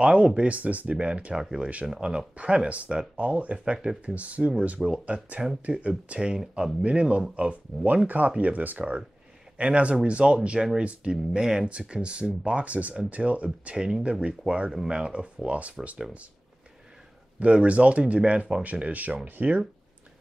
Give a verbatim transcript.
I will base this demand calculation on a premise that all effective consumers will attempt to obtain a minimum of one copy of this card, and as a result generates demand to consume boxes until obtaining the required amount of Philosopher's Stones. The resulting demand function is shown here.